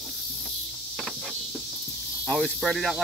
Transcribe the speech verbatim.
I always spread it out like